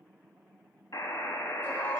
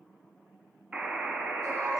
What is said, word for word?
(no speech)